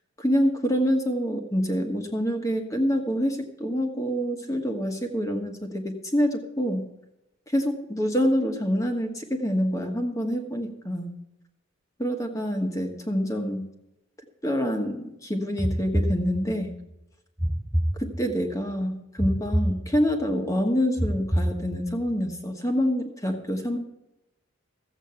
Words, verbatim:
그냥 그러면서 인제 뭐 저녁에 끝나고 회식도 하고 술도 마시고 이러면서 되게 친해졌고 계속 무전으로 장난을 치게 되는 거야, 한 번 해 보니까. 그러다가 인제 점점 특별한 기분이 들게 됐는데 그때 내가 금방 캐나다로 어학연수를 가야 되는 상황이었어. 삼 학년 대학교 삼